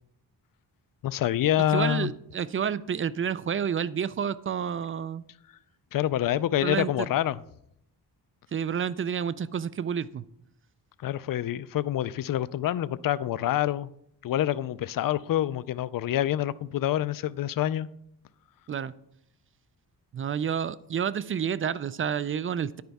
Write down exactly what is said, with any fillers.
No Es que sabía. igual, es que igual el, pri- el primer juego, igual viejo, es como. Claro, para la época era como Probablemente, raro. sí, probablemente tenía muchas cosas que pulir, pues. Claro, fue, di- fue como difícil acostumbrarme, lo encontraba como raro. Igual era como pesado el juego, como que no corría bien en los computadores en, ese, en esos años. Claro. No, yo, yo Battlefield llegué tarde, o sea, llegué con el tres.